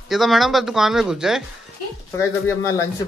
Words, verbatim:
ये तो मैडम बस दुकान में घुस जाए। तो गाइस अभी अपना लंच